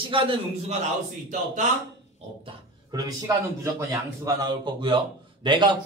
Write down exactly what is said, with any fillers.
시간은 음수가 나올 수 있다 없다? 없다. 그러면 시간은 무조건 양수가 나올 거고요. 내가